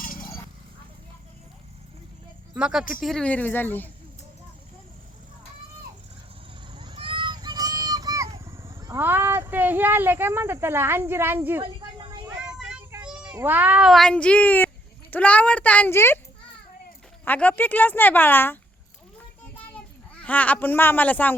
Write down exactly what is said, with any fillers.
मका किती हिरवी हिरवी झाली. हा ते हे आले काय म्हणतात त्याला, अंजीर अंजीर. वाव अंजीर, तुला आवडतं अंजीर? अगं पिकलंच नाही बाळा. हा आपण मामाला सांगू.